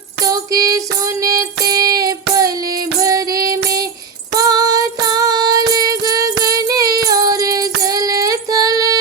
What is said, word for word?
तो के सुनते पल भर में पाताल गगन और जल थल